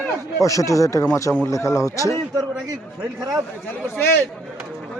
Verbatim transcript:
পঁয়ষট্টি হাজার টাকা মাচা মূল্যে খেলা হচ্ছে।